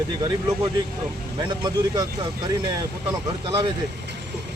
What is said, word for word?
જે ગરીબ લોકો જે મહેનત મજૂરી કરીને પોતાનો ઘર ચલાવે છે